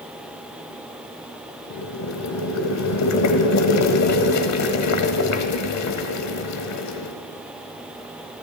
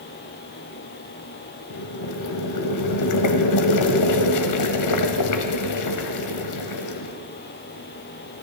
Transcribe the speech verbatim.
(no speech)